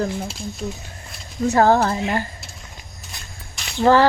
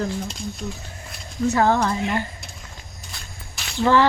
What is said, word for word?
জন্য কিন্তু যাওয়া হয় না। বা